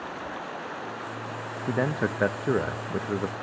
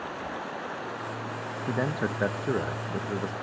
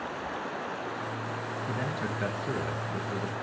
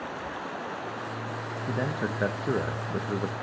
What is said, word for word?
He then took Bathsheba, which was a